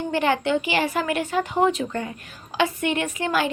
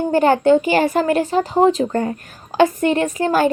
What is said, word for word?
में रहते हो कि ऐसा मेरे साथ हो चुका है और सीरियसली माय